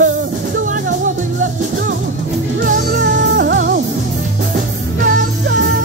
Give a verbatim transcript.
So I got one thing left to do. Love, love.